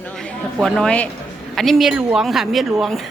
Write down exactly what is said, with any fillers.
ผัวน้อยอันนี้เมียหลวงค่ะเมียหลวง